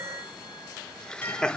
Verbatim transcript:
(no speech)